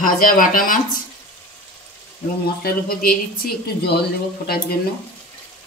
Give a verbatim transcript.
ভাজা বাটা মাছ এবং মশলার উপর দিয়ে দিচ্ছি, একটু জল দেবো ফোটার জন্য।